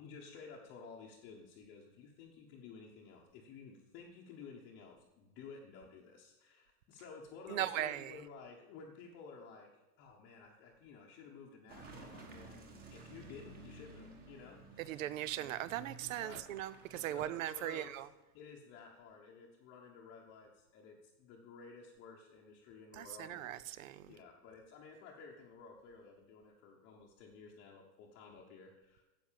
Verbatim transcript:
He just straight up told all these students, he goes, if you think you can do anything else, if you even think you can do anything else, do it and don't do this. So it's one of those no way. Where, like, when people are like, oh man, I, I you know, I should have moved to Nashville. If you didn't, you shouldn't have, you know? If you didn't, you shouldn't have. Oh, that makes sense, you know, because they wasn't meant for you. It is that hard. And it's run into red lights, and it's the greatest, worst industry in the That's world. That's interesting. Yeah, but it's, I mean, it's my favorite thing in the world, clearly. I've been doing it for almost ten years now, full time up here.